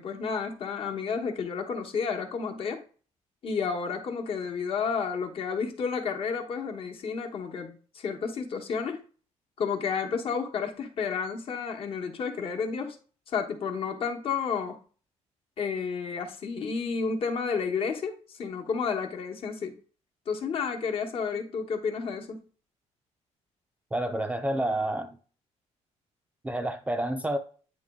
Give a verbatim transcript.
Pues nada, esta amiga desde que yo la conocía era como atea y ahora como que debido a lo que ha visto en la carrera pues de medicina, como que ciertas situaciones, como que ha empezado a buscar esta esperanza en el hecho de creer en Dios. O sea, tipo, no tanto eh, así un tema de la iglesia, sino como de la creencia en sí. Entonces nada, quería saber, ¿y tú qué opinas de eso? Claro, pero es desde la, desde la esperanza